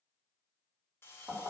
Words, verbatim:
(no speech)